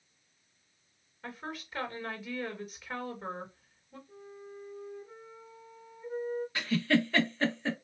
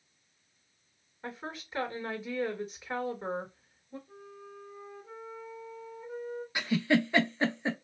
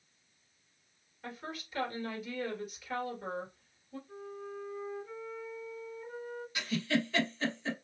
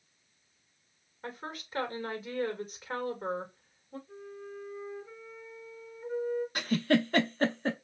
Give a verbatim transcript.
I first got an idea of its caliber